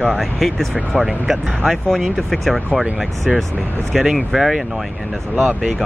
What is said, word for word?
I hate this recording. You got iPhone, you need to fix your recording, like seriously. It's getting very annoying and there's a lot of background.